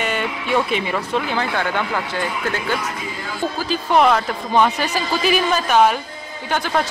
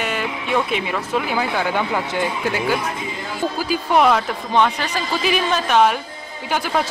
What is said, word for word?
E ok mirosul, e mai tare, dar îmi place cât de cât. Cu cutii foarte frumoase, sunt cutii din metal. Uitați-o pe